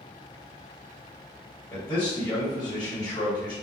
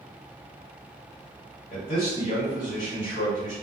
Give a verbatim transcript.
At this, the young physician shrugged his